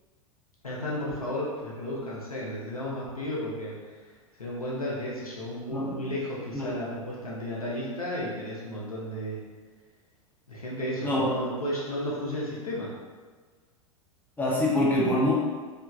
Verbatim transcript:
Ethan, por favor, reproduzcanse. Necesitamos más pibes porque se dieron cuenta que se llevó muy, No, muy lejos quizá no, la propuesta antinatalista y tenés un montón de, de gente de eso que no, no, no puede, no, no funciona el sistema. así porque por, mu-